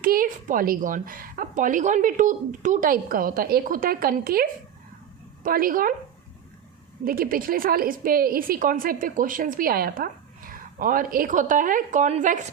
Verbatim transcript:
केव polygon. अब polygon भी to to type का होता है, एक होता है कनकेव पॉलीगॉन, देखिए पिछले साल इस पे इसी कॉन्सेप्ट पे क्वेश्चंस भी आया था, और एक होता है कॉन्वेक्स